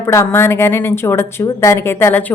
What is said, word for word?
ఇప్పుడు అమ్మ అనగానే నేను చూడొచ్చు, దానికైతే అలా చూ